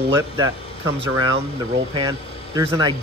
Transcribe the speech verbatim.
lip that comes around the roll pan. There's an idea